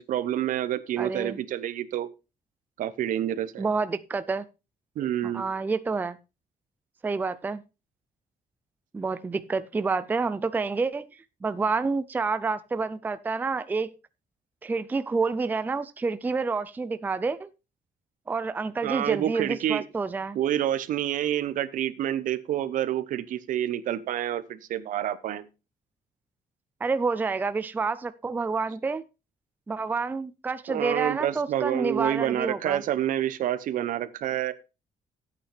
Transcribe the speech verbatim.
Problem में अगर अरे कीमोथेरेपी चलेगी तो काफी डेंजरस है। बहुत दिक्कत है। हम्म। हाँ ये तो है। सही बात है। बहुत ही दिक्कत की बात है। हम तो कहेंगे भगवान चार रास्ते बंद करता है ना, एक खिड़की खोल भी रहा है ना, उस खिड़की में रोशनी दिखा दे और अंकल जी हाँ वो जल्दी जल्दी खिड़की, स्वस्थ हो जाएं। वही रोशनी है, ये इनका ट्रीटमेंट देखो, अगर वो खिड़की से ये निकल पाए और फिर से बाहर आ पाए। अरे हो जाएगा, विश्वास रखो भगवान पे। भगवान कष्ट दे रहा हाँ है ना, बस तो उसका भगवान, वही निवारण बना भी रखा होगा। है सबने, विश्वास ही बना रखा है।